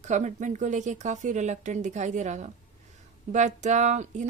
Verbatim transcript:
commitment को लेके काफ़ी रिलक्टेंट दिखाई दे रहा था, बट यू